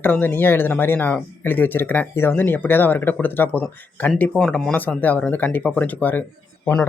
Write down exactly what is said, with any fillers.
Letter வந்து நீயா எழுதின மாதிரி நான் எழுதி வச்சுருக்கிறேன். இதை வந்து நீ எப்படியாவது அவர்கிட்ட கொடுத்துட்டா போதும். கண்டிப்பாக உன்னோட மனசை வந்து அவர் வந்து கண்டிப்பாக புரிஞ்சுக்குவார். உன்னோட